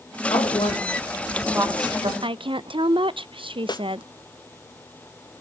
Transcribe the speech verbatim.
I can't tell much, she said.